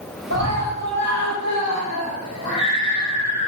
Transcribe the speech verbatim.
(no speech)